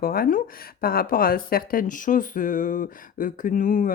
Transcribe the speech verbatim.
rapport à nous, par rapport à certaines choses, heu heu, que nous